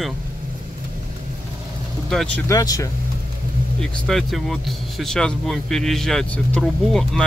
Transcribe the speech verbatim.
Удачи, дачи. И, кстати, вот сейчас будем переезжать трубу на